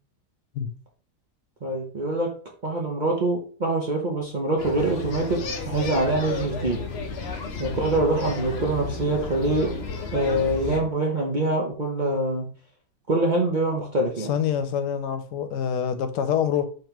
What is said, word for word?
طيب بيقول لك واحد ومراته راحوا يصيفوا، بس مراته غرقت وماتت، هيجي عليها نجم كتير. يقرر يروح عند دكتورة نفسية تخليه آه، ينام ويحلم بيها، وكل كل حلم بيبقى مختلف يعني. ثانية ثانية، أنا عارفه، آه ده بتاع تامر.